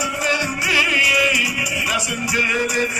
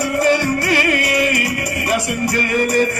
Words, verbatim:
Nothing good.